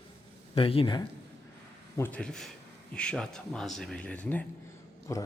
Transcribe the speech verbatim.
Ve yine muhtelif inşaat malzemelerini burada